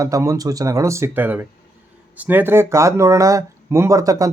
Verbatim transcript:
ಅಂತ ಮುನ್ಸೂಚನೆಗಳು ಸಿಗ್ತಾ ಇದ್ದಾವೆ. ಸ್ನೇಹಿತರೆ, ಕಾದು ನೋಡೋಣ ಮುಂಬರ್ತಕ್ಕಂಥ